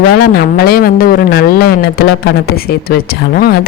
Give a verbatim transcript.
ஒருவேளை நம்மளே வந்து ஒரு நல்ல எண்ணத்தில் பணத்தை சேர்த்து வச்சாலும் அது